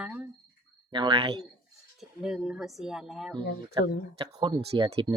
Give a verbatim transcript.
ยังไรทิศหนึ่งเขาเสียแล้วจักจักคนเสียทิศ